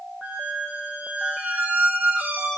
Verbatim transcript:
(no speech)